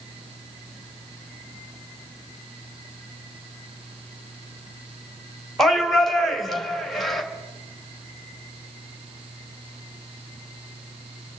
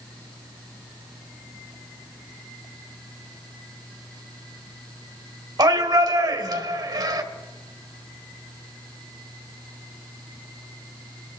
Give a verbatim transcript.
Are you ready?